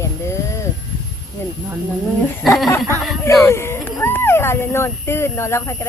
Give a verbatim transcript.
เห็นเด้อเงินนอนนอนนอนนอนตื่นนอนรับ